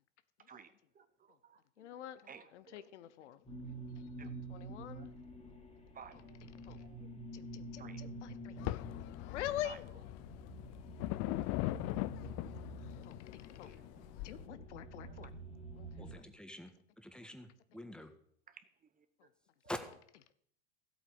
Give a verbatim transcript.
three, You know what? eight, I'm taking the four. two, twenty-one. five, three, Really? nine, Two, one, four, four, four. Okay. Authentication. Application. Window.